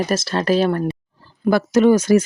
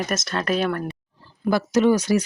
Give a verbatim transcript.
అయితే స్టార్ట్ అయ్యామండి. భక్తులు శ్రీ